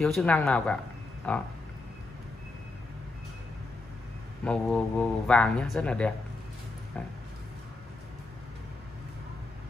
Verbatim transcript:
thiếu chức năng nào cả. Đó, màu vàng nhé, rất là đẹp. Đấy.